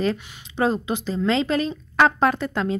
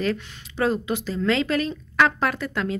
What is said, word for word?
de productos de Maybelline. Aparte también